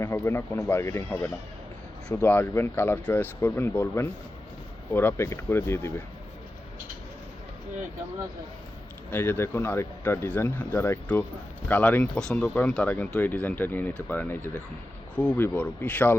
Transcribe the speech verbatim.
হবে না, কোনো বার্গেনিং হবে না। শুধু আসবেন, কালার চয়েস করবেন, বলবেন, ওরা প্যাকেট করে দিয়ে দিবে। এই যে দেখুন আরেকটা ডিজাইন, যারা একটু কালারিং পছন্দ করেন তারা কিন্তু এই ডিজাইনটা নিয়ে নিতে পারেন। এই যে দেখুন খুবই বড়, বিশাল